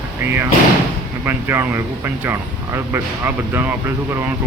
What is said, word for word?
અહીંયા પંચાણું એવું પંચાણું આ આ બધાનું આપણે શું કરવાનું